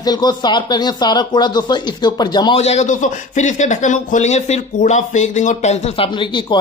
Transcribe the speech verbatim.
Pencil को sharp करेंगे, सारा कूड़ा दोस्तों इसके ऊपर जमा हो जाएगा दोस्तों। फिर इसके ढक्कन को खोलेंगे, फिर कूड़ा फेंक देंगे और पेंसिल शार्पनर की